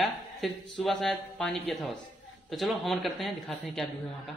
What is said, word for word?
फिर सुबह शायद पानी पिया था बस। तो चलो हवन करते हैं, दिखाते हैं क्या व्यू है वहाँ का।